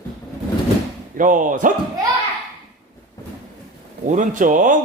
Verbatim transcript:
일어서. 오른쪽